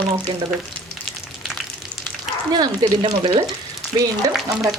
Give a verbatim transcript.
നോക്കേണ്ടത്. ഇനി നമുക്ക് ഇതിൻ്റെ മുകളിൽ വീണ്ടും നമ്മുടെ